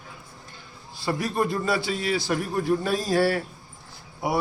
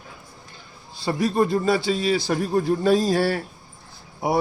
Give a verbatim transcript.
सभी को जुड़ना चाहिए, सभी को जुड़ना ही है।